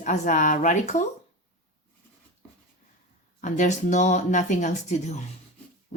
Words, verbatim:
as a radical, and there's no nothing else to do.